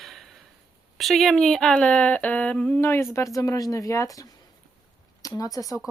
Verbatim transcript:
przyjemniej, ale no jest bardzo mroźny wiatr. Noce są